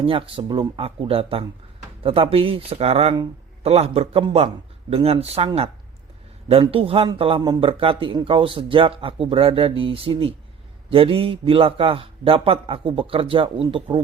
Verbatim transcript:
banyak sebelum aku datang, tetapi sekarang telah berkembang dengan sangat. Dan Tuhan telah memberkati engkau sejak aku berada di sini. Jadi bilakah dapat aku bekerja untuk rumah